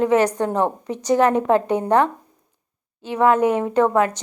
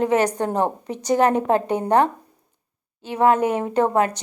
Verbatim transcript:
వేస్తున్నావు? పిచ్చిగాని పట్టిందా? ఇవాళ ఏమిటో మర్చి